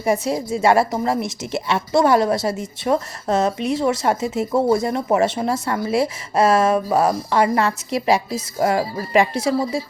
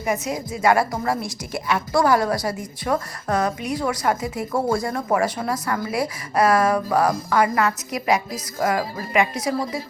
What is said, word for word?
কাছে যে যারা তোমরা মিষ্টিকে এত ভালোবাসা দিচ্ছ, প্লিজ ওর সাথে থেকো, ও যেন পড়াশোনা সামলে আর নাচকে প্র্যাকটিস প্র্যাকটিসের মধ্যে